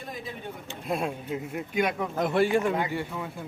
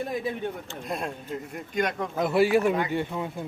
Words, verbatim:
কিরকম হয়ে গেছে ভিডিও সমস্যা